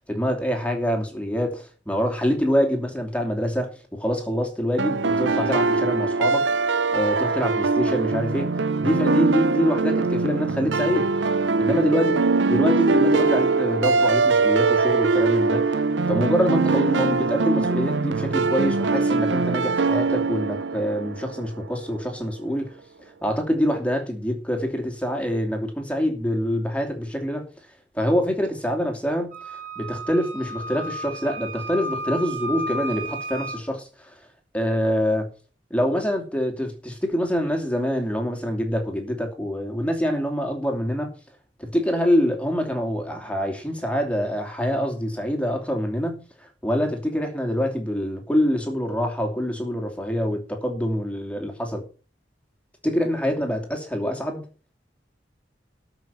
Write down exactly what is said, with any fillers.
في دماغك اي حاجه، مسؤوليات، ما وراك، حليت الواجب مثلا بتاع المدرسه وخلاص خلصت الواجب وتطلع تلعب في الشارع مع اصحابك، آه، تروح تلعب بلاي ستيشن مش عارف ايه، دي دي دي, دي لوحدها كانت كفيله انها تخليك سعيد. انما دلوقتي دلوقتي دلوقتي راجع عليك ضغط وعليك مسؤوليات وشغل والكلام من ده، فمجرد ما انت بتقدم المسؤوليات دي بشكل كويس وحاسس انك انت ناجح في حياتك وانك آه، شخص مش مقصر وشخص مسؤول، اعتقد دي لوحدها بتديك فكره السعاده، انك بتكون سعيد بال- بحياتك بالشكل ده. فهو فكره السعاده نفسها بتختلف مش باختلاف الشخص، لا ده بتختلف باختلاف الظروف كمان اللي بيتحط فيها نفس الشخص. آه لو مثلا ت- تف- تفتكر مثلا الناس زمان اللي هم مثلا جدك وجدتك و- والناس يعني اللي هم اكبر مننا، تفتكر هل هم كانوا عايشين سعاده حياه قصدي سعيده اكتر مننا، ولا تفتكر احنا دلوقتي بكل سبل الراحه وكل سبل الرفاهيه والتقدم واللي حصل، تفتكر احنا حياتنا بقت اسهل واسعد؟